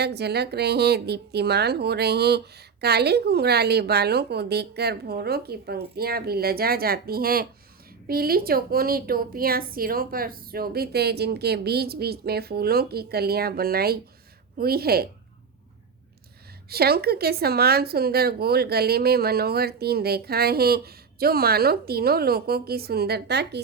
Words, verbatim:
झलक रहे हैं, दीप्तिमान हो रहे हैं। काले घुंघराले बालों को देखकर भौरों की पंक्तियां भी लजा जाती हैं। पीली चौकोनी टोपियां सिरों पर शोभित है, जिनके बीच बीच में फूलों की कलियां बनाई हुई है। शंख के समान सुंदर गोल गले में मनोहर तीन रेखाएं हैं, जो मानो तीनों लोकों की सुंदरता की